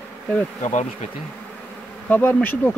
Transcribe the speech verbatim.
Evet. Kabarmış peti. Kabarmışı dokuz.